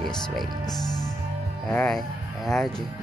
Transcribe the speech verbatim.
Isso, é isso. Ai, é